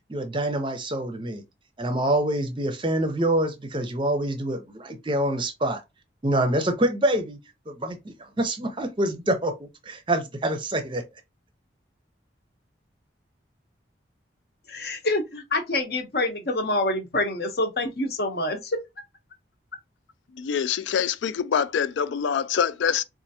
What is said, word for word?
You're a dynamite soul to me. And I'm always be a fan of yours because you always do it right there on the spot. You know, I mean, it's a quick baby, but right there on the spot was dope. I just got to say that. I can't get pregnant because I'm already pregnant, so thank you so much. Yeah, she can't speak about that double R touch. That's